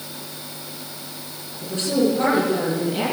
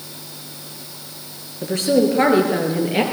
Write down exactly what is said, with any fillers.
The pursuing party found him